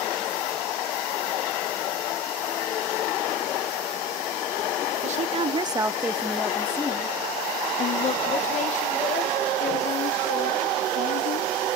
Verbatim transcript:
She found herself facing the open sea, and looked which way she would.